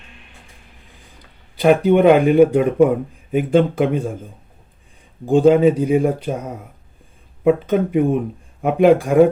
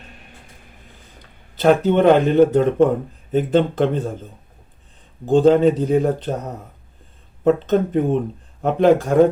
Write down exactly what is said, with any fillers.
छातीवर आलेलं दडपण एकदम कमी झालं. गोदाने दिलेला चहा पटकन पिऊन आपल्या घरात